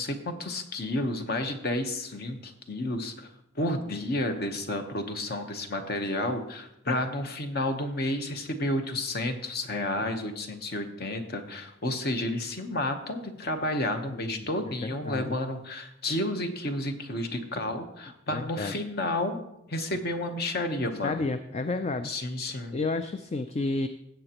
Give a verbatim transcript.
sei quantos quilos, mais de dez, vinte quilos por dia dessa produção desse material, para no final do mês receber oitocentos reais, oitocentos e oitenta. Ou seja, eles se matam de trabalhar no mês É todinho, verdade, levando quilos e quilos e quilos de cal, para no verdade. final receber uma mixaria, mano. Estaria, é verdade. Sim, sim. Eu acho assim que